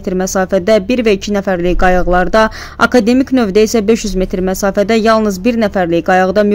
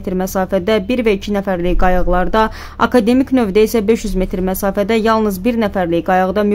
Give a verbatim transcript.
məsafədə bir və iki nəfərlik qayıqlarda, akademik növdə isə beş yüz metr məsafədə yalnız bir nəfərlik qayıqda